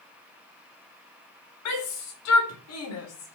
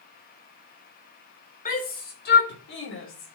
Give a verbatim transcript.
Mister Penis!